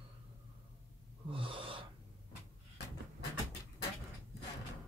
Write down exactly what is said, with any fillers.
(no speech)